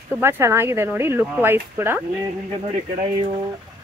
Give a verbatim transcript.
ತುಂಬಾ ಚೆನ್ನಾಗಿದೆ ನೋಡಿ ಲುಕ್ ವೈಸ್ ಕೂಡ. ನಿಮಗೆ ನೋಡಿ ಕಡಾಯಿಯು